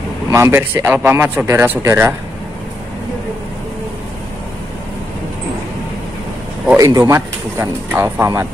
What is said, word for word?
Mampir si Alfamart saudara-saudara. Oh, Indomaret bukan Alfamart.